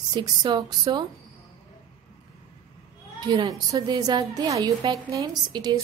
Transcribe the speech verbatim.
six oxo purine. So these are the I U P A C names. It is